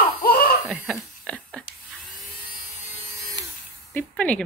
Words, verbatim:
टिप्पणी